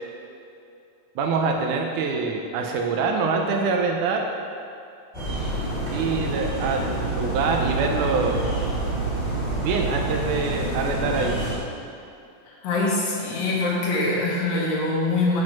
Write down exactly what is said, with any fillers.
vamos a tener que asegurarnos antes de arrendar, ir al lugar y verlo bien antes de arrendar ahí. Ay, sí, porque lo llevo muy mal.